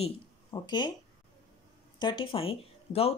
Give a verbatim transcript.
Okay. thirty-five. Gautam